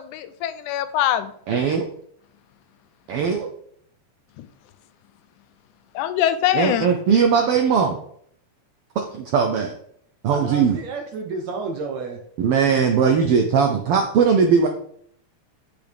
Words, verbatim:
big fingernail polish. I'm just saying. You my baby mom. What you talking about? Home team. He actually disowned your ass. Man, bro, you just talking. Put on this big.